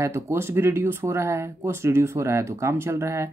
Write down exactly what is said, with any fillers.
है तो कॉस्ट भी रिड्यूस हो रहा है, कॉस्ट रिड्यूस हो रहा है तो काम चल रहा है।